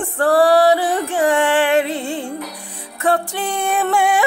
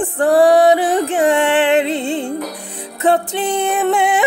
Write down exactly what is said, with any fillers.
Soru geri katliame